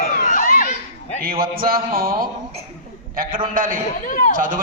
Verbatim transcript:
ఈ ఉత్సాహం ఎక్కడ ఉండాలి? చదువు